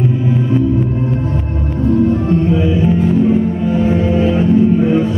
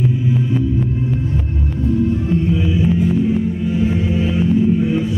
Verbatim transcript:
(no speech)